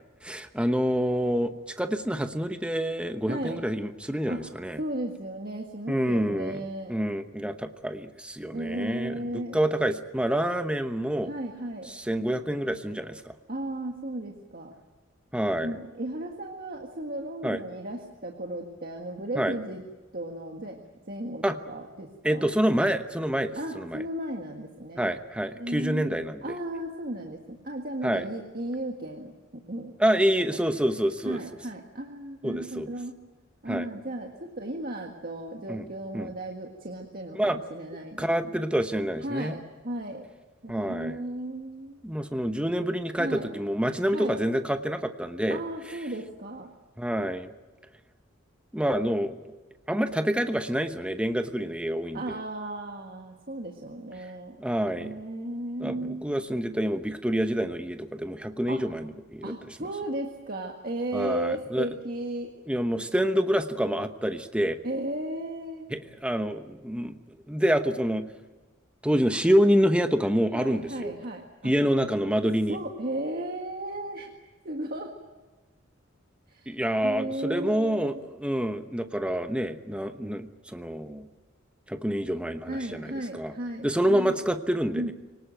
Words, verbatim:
あの、地下鉄の初乗りで500はい。円ぐらいするんじゃないですかね。そうですよね。しうますよん、うね。ん、いや、高いですよへね。物価はえ。高いです。まあ、ラーメンもはいはい。せんごひゃくえんぐらいするんじゃないですか。ああ、そうですか。あの、はい。井原さんがそのロンはい。ドンにいらした頃って、あの、ブレはい。グジットの前、前後とあ、かですか？えっと、その前、その前です、そあ、その前。の前なんですね。はい、はい。きゅうじゅうねんだいなんで。ああ、そうなんですね。あ、じゃあまだ、はい。E- イーユー 圏に。あ、いい、そうそうそうそうそう。はいはい。ああ、そうです、なるほど。そうです。はい。ああ、じゃあちょっと今と状うん、況うん。もだいぶ違ってるのかもしまあ、れないで変わってるすね。とは知らないですね。はいはい。うーはい。ん。まあ、そのじゅうねんぶりに帰ったはい。時も街並みとかはい。全然変わってなかったんで、ああ、そうですか。はい。まあ、あの、あんまり建て替えとかしないんですよね。レンガ造りの家が多いんで。ああ、そうでしょうね。はい。あ、僕が住んでた家もビクトリア時代の家とかでもうひゃくねん以上前のあ、家だったりあ、しますよ。そうですか。えー、素はい。で敵。いや、もうステンドグラスとかもあったりしえて、ー、え、あの、うんで、あとその、当時の使用人の部屋とかもあはいるんですよ。はいはい。家の中の間取りに。そう、えー、すごい。いやー、それえも、うん、だからね、な、な、その、ひゃくねん以上前のー、はい話じゃないではいすか。で、はい。そのまま使ってるんでね。うん